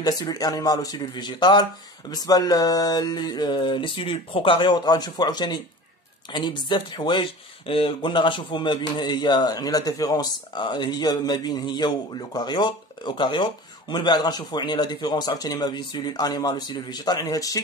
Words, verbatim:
السيلول انيمال وسيلول فيجيتال. بالنسبه لي سيلول بروكاريوت غنشوفوا عاوتاني يعني بزاف د الحوايج. قلنا غنشوفوا ما بين هي يعني لا ديفيرونس هي ما بين هي والاوكاريوت اوكاريوت ومن بعد غنشوفوا يعني لا ديفيرونس عاوتاني ما بين سيلول انيمال وسيلول فيجيتال. يعني هادشي